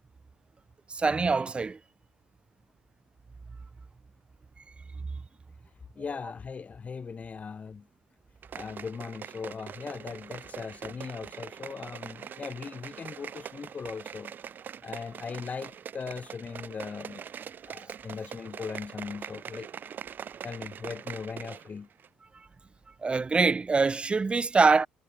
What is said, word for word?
Sunny outside. Yeah, hey, uh, hey, Vinay. Uh, uh, good morning. So, uh, yeah, that that's uh, sunny outside. So, um, yeah, we we can go to swimming pool also, and I like uh, swimming uh, uh, in the swimming pool and something. So, like, tell me, let me know when you're free. Uh, great. Uh, should we start?